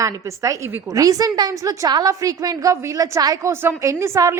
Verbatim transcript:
అనిపిస్తాయి ఇవి కూడా. రీసెంట్ టైమ్స్ లో చాలా ఫ్రీక్వెంట్ గా వీళ్ళ చాయ్ కోసం ఎన్నిసార్లు